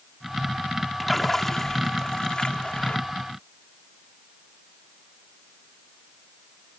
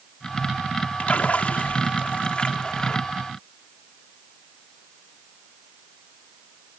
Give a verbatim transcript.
(no speech)